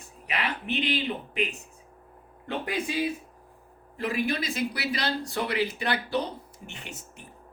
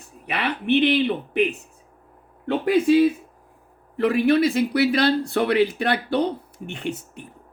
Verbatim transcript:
¿Ya? Miren los peces. Los peces, los riñones se encuentran sobre el tracto digestivo.